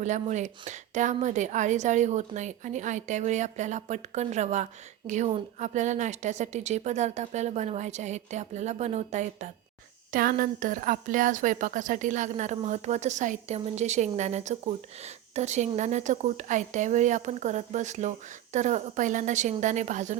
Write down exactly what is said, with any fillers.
ठेवल्यामुळे त्यामध्ये आळीजाळी होत नाही आणि आयत्या वेळी आपल्याला पटकन रवा घेऊन आपल्याला नाश्त्यासाठी जे पदार्थ आपल्याला बनवायचे आहेत ते आपल्याला बनवता येतात. त्यानंतर आपल्या स्वयंपाकासाठी लागणारं महत्त्वाचं साहित्य म्हणजे शेंगदाण्याचं कूट. तर शेंगदाण्याचं कूट आयत्या वेळी आपण करत बसलो तर पहिल्यांदा शेंगदाणे भाजून